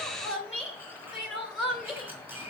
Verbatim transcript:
(no speech)